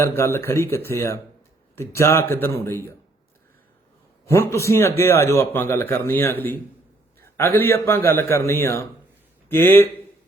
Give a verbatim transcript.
ਯਾਰ ਗੱਲ ਖੜੀ ਕਿੱਥੇ ਆ ਤੇ ਜਾ ਕਿੱਧਰ ਨੂੰ ਰਹੀ ਆ। ਹੁਣ ਤੁਸੀਂ ਅੱਗੇ ਆ ਜਾਓ, ਆਪਾਂ ਗੱਲ ਕਰਨੀ ਆ ਅਗਲੀ ਅਗਲੀ ਆਪਾਂ ਗੱਲ ਕਰਨੀ ਆ ਕਿ